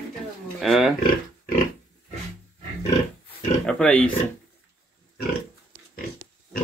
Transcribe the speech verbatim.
É, é pra isso.